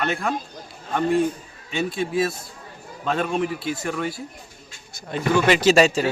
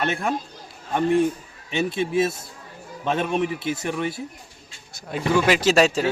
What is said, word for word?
আলে খান, আমি এনকেবিএস বাজার কমিটির কেসিআর রয়েছি। গ্রুপের কি দায়িত্বে?